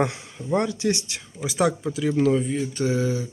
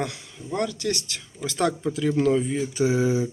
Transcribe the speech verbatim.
Вартість. Ось так потрібно від